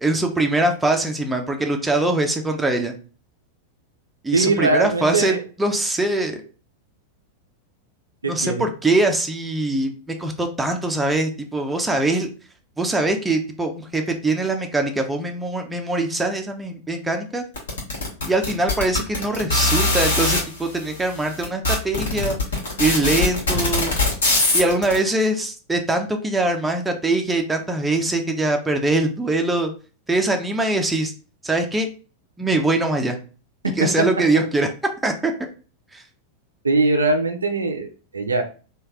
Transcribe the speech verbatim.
En su primera fase encima, porque lucha dos veces contra ella. Y su Sí, primera fase, realmente, no sé, no ¿qué sé qué? por qué así me costó tanto, ¿sabes? Tipo, vos sabés, vos sabés que tipo un jefe tiene la mecánica, vos memo- memorizás esa me- mecánica y al final parece que no resulta, entonces tipo tenés que armarte una estrategia, ir lento. Y algunas veces, de tanto que ya armás estrategia y tantas veces que ya perdés el duelo, te desanima y decís, ¿sabes qué? Me voy nomás ya. Y que sea lo que Dios quiera. Sí, realmente ella.